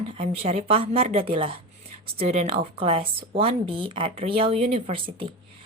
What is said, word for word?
I'm Syarifah Mardatilah, student of class one B at Riau University.